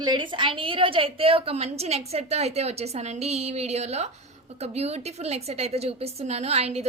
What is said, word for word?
Ladies and ఈ రోజు అయితే ఒక మంచి నెక్ సెట్ తో అయితే వచ్చేసానండి. ఈ వీడియోలో ఒక బ్యూటిఫుల్ నెక్ సెట్ అయితే చూపిస్తున్నాను. అండ్ ఇది